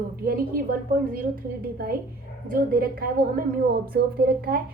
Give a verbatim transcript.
यानी कि one point zero three D by जो दे रखा है वो हमें म्यू ऑब्जर्व दे रखा है।